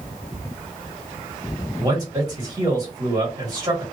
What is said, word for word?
Once Betsy's heels flew up and struck her.